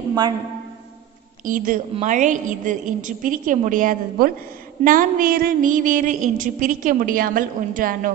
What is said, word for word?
மண் இது, மழை இது என்று பிரிக்க முடியாதது போல் நான் வேறு நீ வேறு என்று பிரிக்க முடியாமல் ஒன்றானோம்.